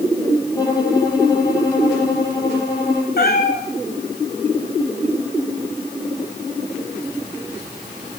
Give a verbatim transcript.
(no speech)